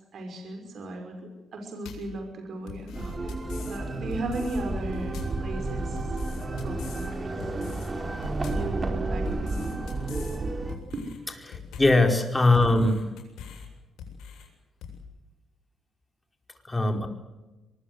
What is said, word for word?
I should, so I would absolutely love to go again. But do you have any other places from the country you would like to visit? Yes. Um, um,